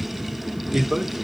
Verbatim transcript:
These boats?